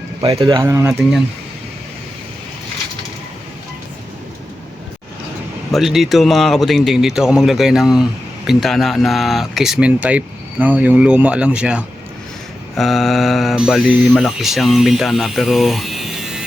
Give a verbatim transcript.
Paitadahan na lang natin yan. Bali dito mga kaputingting, dito ako maglagay ng pintana na casement type, no? Yung luma lang siya. Uh, bali malaki siyang bintana pero